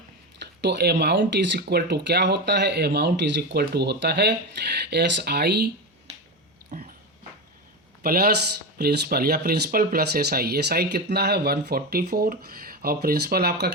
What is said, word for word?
तो amount is equal to क्या होता है, अमाउंट इज इक्वल टू होता है एस आई प्लस प्रिंसिपल या principal plus S I. S I कितना है वन फोर्टी फोर और प्रिंसिपल आपका